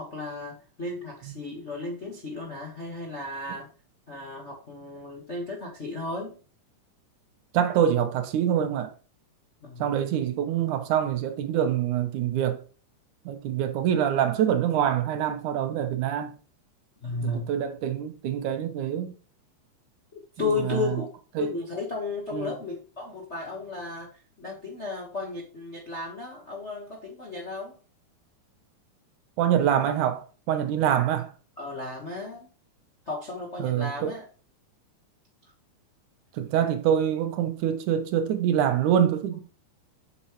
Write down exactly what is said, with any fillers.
hoặc là lên thạc sĩ rồi lên tiến sĩ luôn hả? Hay hay là à, học lên tới thạc sĩ thôi? Chắc tôi chỉ học thạc sĩ thôi không ạ. Sau đấy thì cũng học xong thì sẽ tính đường tìm việc. Đấy, tìm việc có khi là làm trước ở nước ngoài một hai năm sau đó về Việt Nam. À. Tôi đang tính tính cái như thế. Tôi tôi cũng thấy, thấy trong trong ừ. lớp mình có một vài ông là đang tính là qua Nhật Nhật làm đó. Ông có tính qua Nhật không? Qua Nhật làm hay học? Qua Nhật đi làm á? Ờ làm á. Học xong rồi qua Nhật ừ, làm tôi... á. Thực ra thì tôi cũng không chưa chưa chưa thích đi làm luôn, tôi thích